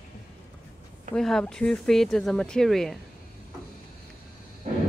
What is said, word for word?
We have to feed the material.